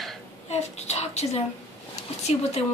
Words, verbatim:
I have to talk to them and see what they want.